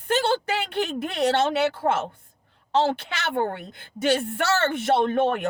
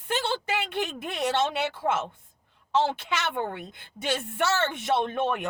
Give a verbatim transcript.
single thing he did on that cross, on Calvary, deserves your loyalty.